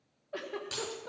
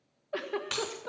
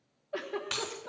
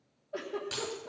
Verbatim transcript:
(no speech)